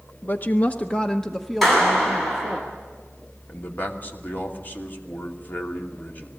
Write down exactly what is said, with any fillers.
But you must have got into the field before. And the backs of the officers were very rigid.